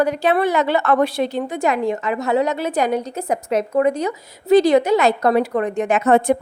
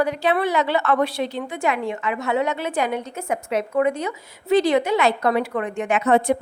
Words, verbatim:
তোমাদের কেমন লাগলো অবশ্যই কিন্তু জানিও, আর ভালো লাগলে চ্যানেলটিকে সাবস্ক্রাইব করে দিও, ভিডিওতে লাইক কমেন্ট করে দিও। দেখা হচ্ছে